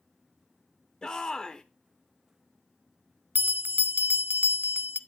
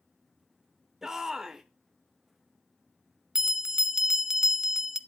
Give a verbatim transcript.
Die!